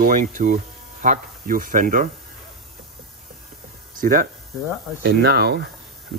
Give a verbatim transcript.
going to hug your fender. See that? Yeah, I see. And now I'm